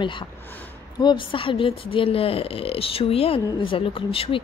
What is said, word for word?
ملحه. هو بصح البنات ديال الشويه نزعلوك المشوي